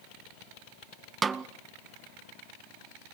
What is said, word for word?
(no speech)